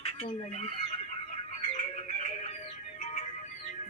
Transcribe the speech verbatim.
phone